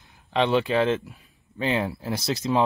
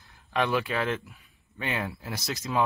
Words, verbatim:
I look at it, man, in a sixty mile